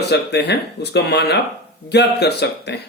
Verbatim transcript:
सकते हैं, उसका मान आप ज्ञात कर सकते हैं।